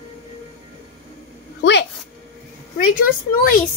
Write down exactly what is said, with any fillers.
Wait, reduce noise.